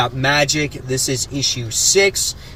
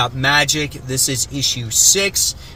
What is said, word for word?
Magic. This is issue six.